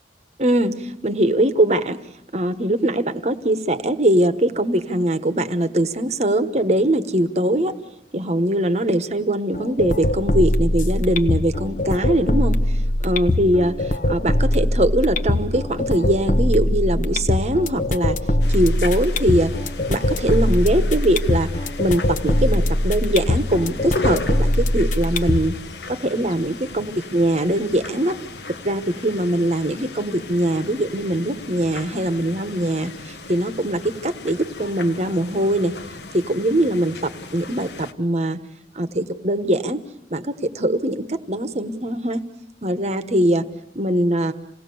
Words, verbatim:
Ừm, mình hiểu ý của bạn. Ờ, thì lúc nãy bạn có chia sẻ thì, ờ, cái công việc hàng ngày của bạn là từ sáng sớm cho đến là chiều tối á, thì hầu như là nó đều xoay quanh những vấn đề về công việc này, về gia đình này, về con cái này, đúng hông? Ờ, thì, ờ, ờ, bạn có thể thử là trong cái khoảng thời gian, ví dụ như là buổi sáng hoặc là chiều tối thì, ờ, bạn có thể lồng ghép cái việc là mình tập những cái bài tập đơn giản cùng kết hợp với lại cái việc là mình có thể làm những cái công việc nhà đơn giản á. Thực ra thì khi mà mình làm những cái công việc nhà, ví dụ như mình quét nhà hay là mình lau nhà thì nó cũng là cái cách để giúp cho mình ra mồ hôi nè, thì cũng giống như là mình tập những bài tập mà, ờ, thể dục đơn giản. Bạn có thể thử với những cách đó xem sao ha. Ngoài ra thì, à, mình, à